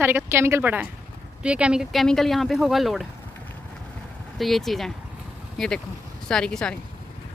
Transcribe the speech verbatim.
सारे का केमिकल पड़ा है, तो ये केमिकल केमिकल यहाँ पे होगा लोड। तो ये चीज़ें ये देखो सारी की सारी